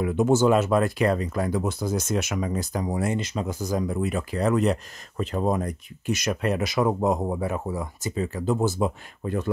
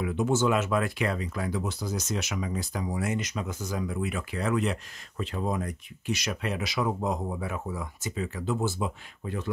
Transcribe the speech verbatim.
dobozolás, bár egy Calvin Klein dobozt azért szívesen megnéztem volna én is, meg azt az ember úgy rakja el, ugye, hogyha van egy kisebb helyed a sarokba, ahova berakod a cipőket dobozba, hogy ott